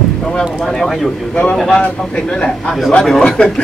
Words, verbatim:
ก็ว่าผมว่าเขาอยู่ก็ว่าผมว่าต้องเซ็นด้วยแหละหรือว่าเดี๋ยว